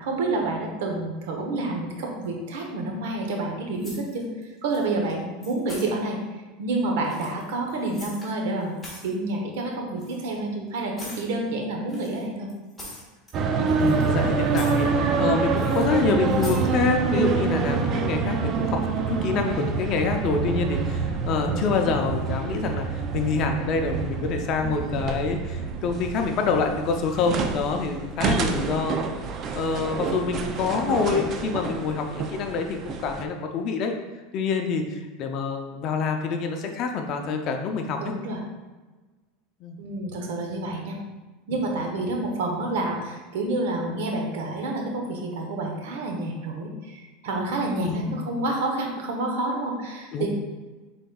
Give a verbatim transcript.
Không biết là bạn đã từng thử làm những cái công việc khác mà nó mang lại cho bạn cái điều yêu thích chưa? Có nghĩa là bây giờ bạn muốn nghỉ việc ở đây, nhưng mà bạn đã có cái niềm đam mê để mà chịu nhạc để cho cái công việc tiếp theo hay chưa? Hay là chỉ đơn giản là muốn nghỉ ở đây thôi? Ừm, dạ hiện tại thì, ờ, mình cũng có rất là nhiều định hướng khác, ví dụ như là làm những nghề khác mình cũng học kỹ năng của những cái nghề khác rồi. Tuy nhiên thì, ờ, chưa bao giờ dám nghĩ rằng là mình nghỉ hẳn ở đây để mình có thể sang một cái công ty khác mình bắt đầu lại từ con số không. Đó, thì khá là nhiều rủi ro. Ờ, mặc dù mình có hồi khi mà mình ngồi học những kỹ năng đấy thì cũng cảm thấy là có thú vị đấy. Tuy nhiên thì để mà vào làm thì đương nhiên nó sẽ khác hoàn toàn so với cả lúc mình học ấy. Đúng rồi. Ừm. Ừm, thật sự là như vậy nha. Nhưng mà tại vì đó một phần đó là, kiểu như là, nghe bạn kể đó là cái công việc hiện tại của bạn khá là nhàn rỗi, hoặc là khá là nhàn hay nó không quá khó khăn, không quá khó, đúng hông? Thì Đúng.